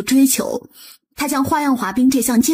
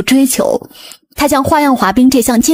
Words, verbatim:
追求。他将花样滑冰这项